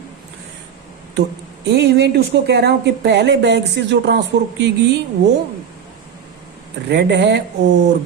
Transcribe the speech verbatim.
तो ए इवेंट उसको कह रहा हूं कि पहले बैग से जो ट्रांसफर की गई वो रेड है और